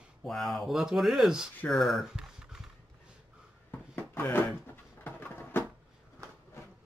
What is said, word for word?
Wow. Well, that's what it is. Sure. Okay.